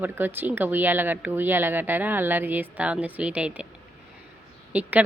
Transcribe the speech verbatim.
ఇప్పటికొచ్చి ఇంకా ఉయ్యాల కట్టు ఉయ్యాల కట్టని అల్లరి చేస్తూ ఉంది స్వీట్ అయితే. ఇక్కడ